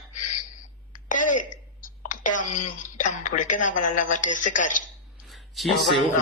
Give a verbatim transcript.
kale tam tambule kana balala bateese kati kiyise